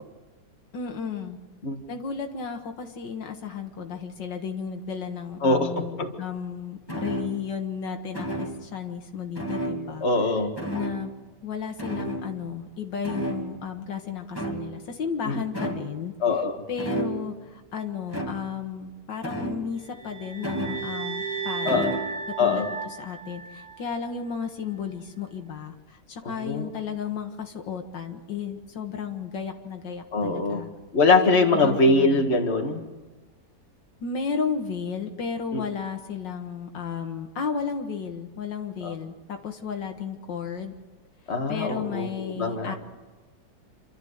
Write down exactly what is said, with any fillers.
Mm. Mm. Nagulat nga ako kasi inaasahan ko dahil sila din yung nagdala ng, um, Oo. um, relihiyon natin na Kristyanismo dito, 'di ba? Oo. Na wala silang ano, iba yung, um, klase ng kasal nila. Sa simbahan pa din, Oo. pero ano, um, parang misa pa din ng, um, pari Oo, katulad dito oo. sa atin. Kaya lang yung mga simbolismo iba, tsaka yung Oh. talagang mga kasuotan, eh, sobrang gayak na gayak talaga. Oo. Wala sila Kaya yung mga parang veil, feeling gano'n? Merong veil, pero Hmm. wala silang, um, ah, walang veil, walang veil. Ah. Tapos wala ding cord, Ah, pero oo. Iba may, nga. ah